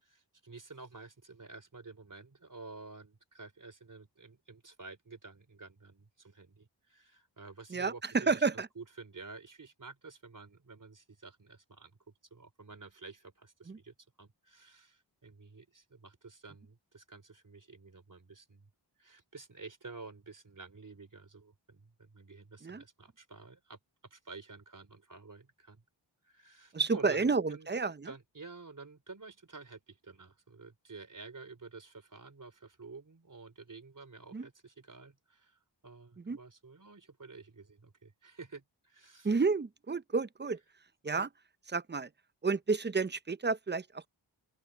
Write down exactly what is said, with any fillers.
Ich genieße dann auch meistens immer erst mal den Moment und greife erst in dem im im zweiten Gedankengang dann zum Handy. Äh, was ich Ja. aber auch persönlich ganz gut finde, ja. Ich ich mag das, wenn man wenn man sich die Sachen erst mal anguckt, so, auch wenn man dann vielleicht verpasst, das Mhm. Video zu haben. Irgendwie ist macht das Mhm. dann das Ganze für mich irgendwie noch mal 'n bisschen bisschen echter und 'n bisschen langlebiger, so, wenn wenn mein Gehirn das dann Ja. erst mal abspa ab abspeichern kann und verarbeiten kann. Ja, und Super dann Erinnerung, ja, dann ja, ne? dann ja, und dann dann war ich total happy danach. So, der der Ärger über das Verfahren war verflogen und der Regen war mir auch Mhm. letztlich egal. Äh, da Mhm. war es so: „Ja, ich habe heute Elche gesehen, okay.“ Mhm. Gut, gut, gut. Ja, sag mal, und bist du denn später vielleicht auch